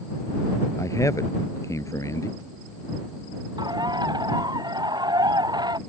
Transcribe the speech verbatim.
I haven't, came from Andy.